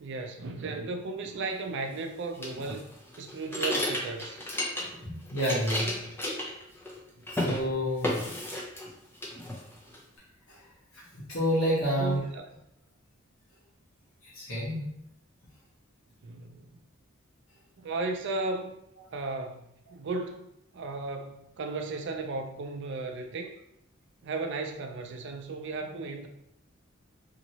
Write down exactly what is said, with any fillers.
Yes, the, the Kumbh is like a magnet for global spiritual seekers. Yeah, yeah. So, so like So, um, uh, say, uh, it's a uh, good uh, conversation about Kumbh, uh, Ritik. Have a nice conversation. So we have to end.